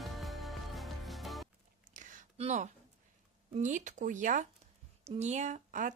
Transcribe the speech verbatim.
Но нитку я не от